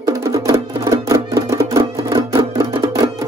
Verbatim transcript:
(no speech)